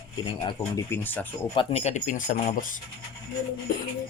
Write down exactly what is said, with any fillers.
Kining akong dipinsa. So upat ni ka dipinsa mga boss.